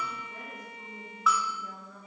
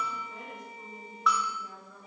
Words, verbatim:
As well as to educate the younger